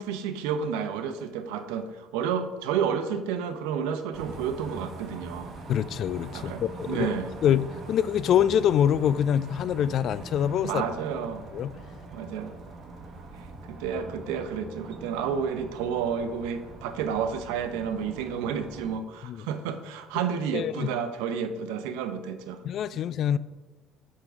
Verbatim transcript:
혹시 기억은 나요? 어렸을 때 봤던 어려 저희 어렸을 때는 그런 은하수가 좀 보였던 것 같거든요. 그렇죠, 그렇죠. 네. 그걸 근데 그게 좋은지도 모르고 그냥 하늘을 잘 안 쳐다보고 맞아요. 살았고요. 맞아요. 그때야 그때야 그랬죠. 그때는 아우 왜 이리 더워 이거 왜 밖에 나와서 자야 되나 뭐 이 생각만 했지 뭐 음. 하늘이 네. 예쁘다 별이 예쁘다 생각을 못했죠. 제가 지금 생각